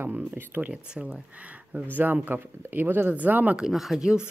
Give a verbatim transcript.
там история целая, в замков. И вот этот замок находился